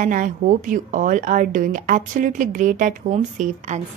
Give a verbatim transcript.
and I hope you all are doing absolutely great at home, safe and